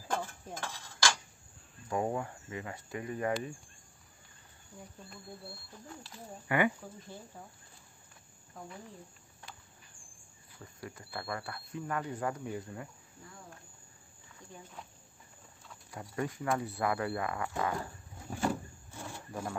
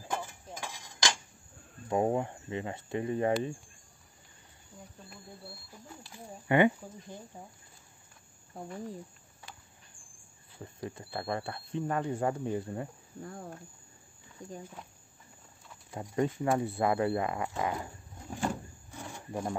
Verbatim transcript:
Boa, bem nas telhas e aí. E aqui o budeiro dela ficou bonito, né? É? Ficou do jeito, ó. Ficou bonito. Foi feito, agora tá finalizado mesmo, né? Na hora. Consegui entrar. Tá bem finalizado aí a, a, a Dona Maria.